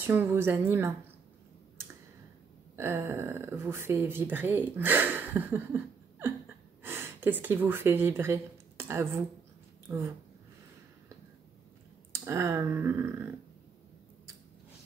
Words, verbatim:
vous anime, euh, vous fait vibrer. Qu'est-ce qui vous fait vibrer à vous, vous euh,